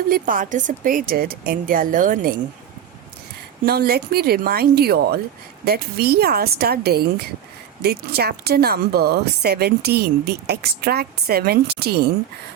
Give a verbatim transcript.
participated in their learning. Now let me remind you all that we are studying the chapter number seventeen, the extract seventeen